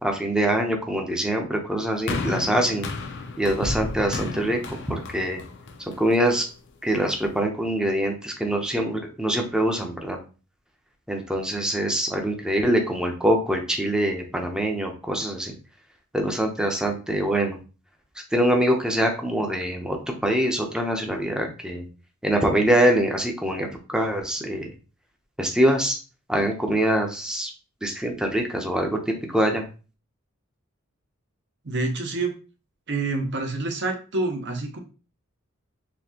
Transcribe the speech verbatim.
a fin de año, como en diciembre, cosas así, las hacen y es bastante, bastante rico porque son comidas que las preparan con ingredientes que no siempre, no siempre usan, ¿verdad? Entonces es algo increíble como el coco, el chile panameño, cosas así. Es bastante, bastante bueno. Si tiene un amigo que sea como de otro país, otra nacionalidad, que en la familia de él, así como en épocas eh, festivas, hagan comidas distintas, ricas o algo típico de allá. De hecho, sí, em, para serle exacto, así como